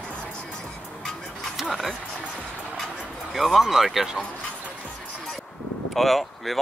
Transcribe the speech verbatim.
Nej. Jag vann verkar som. Ja, ja, vi vann.